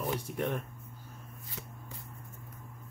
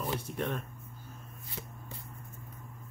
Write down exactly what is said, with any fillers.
always together.